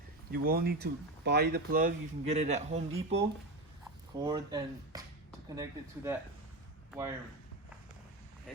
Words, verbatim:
You will need to buy the plug. You can get it at Home Depot, cord and to connect it to that wiring.